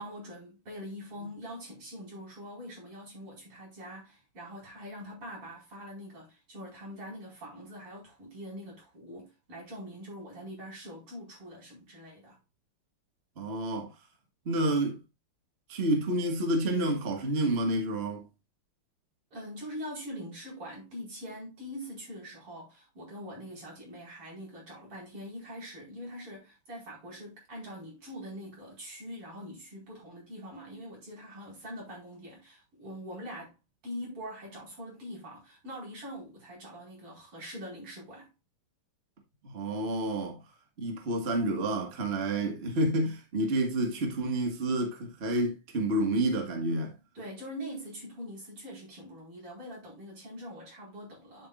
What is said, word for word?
帮我准备了一封邀请信，就是说为什么邀请我去他家，然后他还让他爸爸发了那个就是他们家那个房子还有土地的那个图，来证明就是我在那边是有住处的什么之类的。哦，那去突尼斯的签证好申请吗？那时候？嗯，就是要去领事馆递签。第一次去的时候，我跟我那个小姐妹还那个找了半天。一开始，因为她是在法国，是按照你住的那个区，然后你去不同的地方嘛。因为我记得她好像有三个办公点，我我们俩第一波还找错了地方，闹了一上午才找到那个合适的领事馆。哦，一波三折，看来你这次去突尼斯可还挺不容易的感觉。对，就是那一次去突尼斯确实挺不容易的，为了等那个签证，我差不多等了